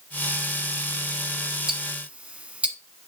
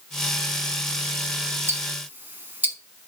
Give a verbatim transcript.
(no speech)